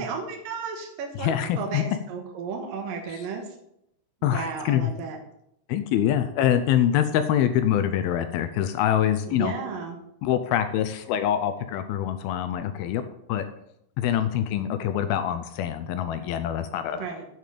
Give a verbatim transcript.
Oh my gosh, that's Yeah. wonderful. That's so cool. Oh my goodness. Oh, it's Wow, I gonna love that. Thank you, yeah, and and that's definitely a good motivator right there, 'cause I always, you know, Yeah. will practice, like, I'll I'll pick her up every once in a while, I'm like, "Okay, yep," but then I'm thinking, "Okay, what about on sand?" And I'm like, "Yeah, no, that's not a" Right.